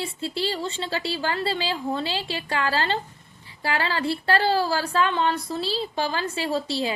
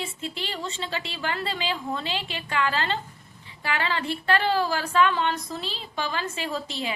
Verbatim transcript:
स्थिति उष्णकटिबंध में होने के कारण कारण अधिकतर वर्षा मानसूनी पवन से होती है।